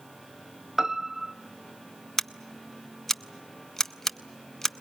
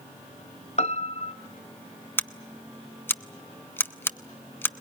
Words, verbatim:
(no speech)